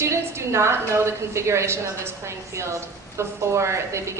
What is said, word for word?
Students do not know the configuration of this playing field before they begin